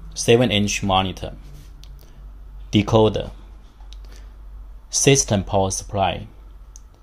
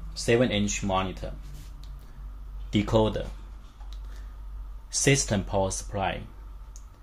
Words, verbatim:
seven inch monitor, decoder, system power supply,